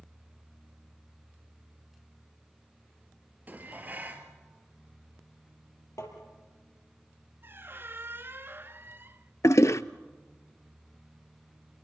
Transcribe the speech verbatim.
(no speech)